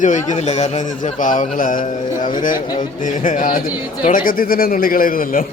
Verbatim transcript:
ചോദിക്കുന്നില്ല, കാരണം എന്താ വെച്ചാൽ പാവങ്ങൾ അവരെ തുടക്കത്തിൽ തന്നെ നുള്ളിക്കളയുന്നല്ലോ.